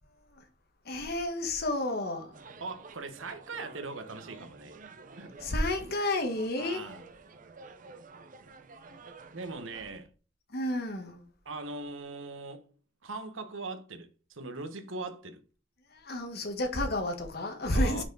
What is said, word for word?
えー、嘘。あ、これ最下位当てる方が楽しいかもね。最下位？でもね、うん。あのー、感覚は合ってる。そのロジックは合ってる。あ、嘘。じゃあ香川とか？あ